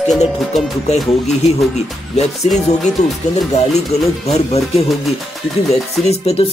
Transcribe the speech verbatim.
उसके अंदर ठुकम ठुकाई होगी ही होगी। वेब सीरीज होगी तो उसके अंदर गाली गलौज भर भर के होगी, क्योंकि वेब सीरीज पे तो